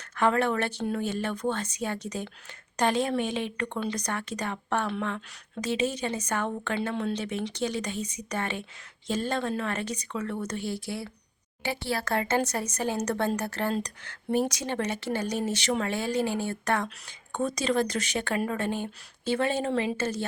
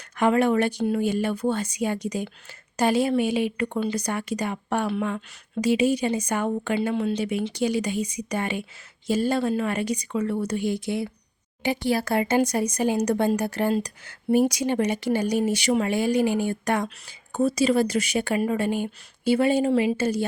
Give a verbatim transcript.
ಅವಳ ಒಳಗಿನ್ನೂ ಎಲ್ಲವೂ ಹಸಿಯಾಗಿದೆ. ತಲೆಯ ಮೇಲೆ ಇಟ್ಟುಕೊಂಡು ಸಾಕಿದ ಅಪ್ಪ ಅಮ್ಮ ದಿಢೀರನೆ ಸಾವು ಕಣ್ಣ ಮುಂದೆ ಬೆಂಕಿಯಲ್ಲಿ ದಹಿಸಿದ್ದಾರೆ. ಎಲ್ಲವನ್ನು ಅರಗಿಸಿಕೊಳ್ಳುವುದು ಹೇಗೆ? ಕಿಟಕಿಯ ಕರ್ಟನ್ ಸರಿಸಲೆಂದು ಬಂದ ಗ್ರಂಥ್ ಮಿಂಚಿನ ಬೆಳಕಿನಲ್ಲಿ ನಿಶು ಮಳೆಯಲ್ಲಿ ನೆನೆಯುತ್ತಾ ಕೂತಿರುವ ದೃಶ್ಯ ಕಂಡೊಡನೆ ಇವಳೇನು ಮೆಂಟಲ್